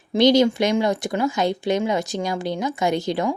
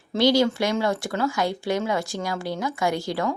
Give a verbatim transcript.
Medium ஃப்ளேமில் வச்சுக்கணும். High ஃப்ளேமில் வச்சிங்க அப்படின்னா கருகிடும்.